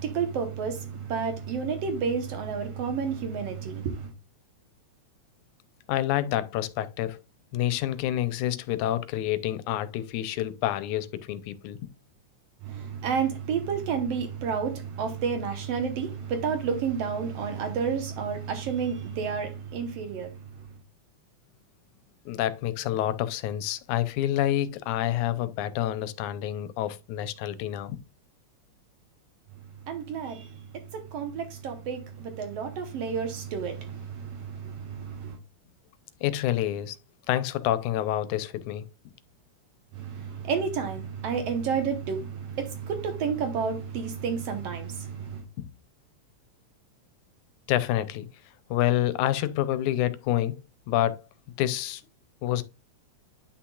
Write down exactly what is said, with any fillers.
purpose, but unity based on our common humanity. I like that perspective. Nation can exist without creating artificial barriers between people. And people can be proud of their nationality without looking down on others or assuming they are inferior. That makes a lot of sense. I feel like I have a better understanding of nationality now. I'm glad. It's a complex topic with a lot of layers to it. It really is. Thanks for talking about this with me. Anytime, I enjoyed it too. It's good to think about these things sometimes. Definitely. Well, I should probably get going, but this was